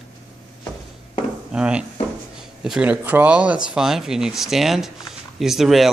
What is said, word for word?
Alright. If you're going to crawl, that's fine. If you need to stand, use the rail.